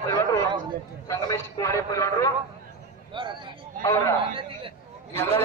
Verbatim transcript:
ಸಂಗಮೇಶ್ ಕೋಡೆ ಪೈಲ್ವಾನರು ಅವರ